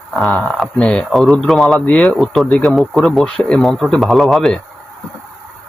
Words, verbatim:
আপনি রুদ্রমালা দিয়ে উত্তর দিকে মুখ করে বসে এই মন্ত্রটি ভালোভাবে